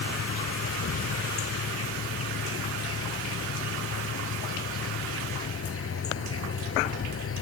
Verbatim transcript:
(no speech)